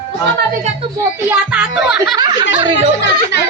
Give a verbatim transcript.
Mukhang mabigat to, buti yata to.